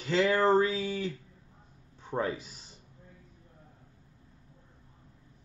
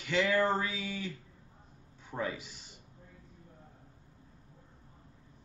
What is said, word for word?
Carey Price.